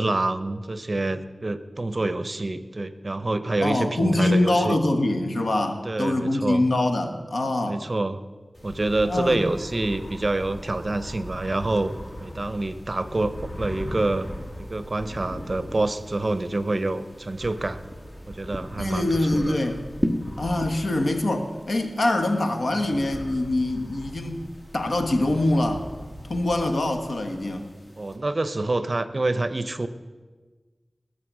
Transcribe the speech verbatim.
狼这些呃动作游戏，对，然后还有一些哦，平台的宫崎英游戏，高的作品是吧？都对，是宫崎英没错。高的没啊。错，我觉得这类游嗯，戏比较有挑战性吧。然后每当你打过了一个一个关卡的 B O S S 之后，你就会有成就感，我觉得还蛮对对对不错的。对对，啊，是没错儿。哎，《艾尔登法环》里面，你你你已经打到几周目了？通关了多少次了？已经？哦，那个时候它因为它一出